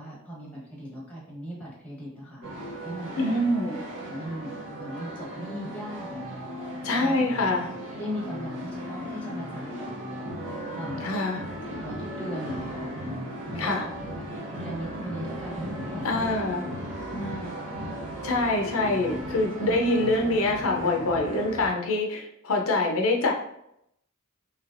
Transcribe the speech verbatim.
พอมีบัตรเครดิตแล้วกลายเป็นหนี้บัตรเครดิตอะค่ะที่มันอืมอืมเหมือนมันจบหนี้ยากอะค่ะใช่ค่ะไม่มีกำลังที่จะต้องที่จะมาจ่ายเอ่อค่ะเอ่อทุกเดือนอย่างเงี้ยค่ะมันก็ค่ะจะทีละนิดทีละนิดแล้วกลายเป็นแบบว่าอาอืมใช่ๆคือได้ยินเรื่องนี้อะค่ะบ่อยๆเรื่องการที่พอจ่ายไม่ได้จ่าย